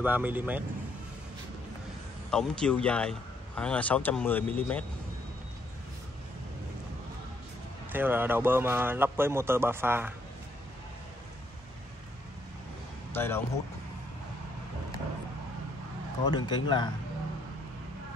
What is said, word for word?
ba mi li mét. Tổng chiều dài khoảng là sáu trăm mười mi li mét. Theo là đầu bơm lắp với motor ba pha. Đây là ống hút. Có đường kính là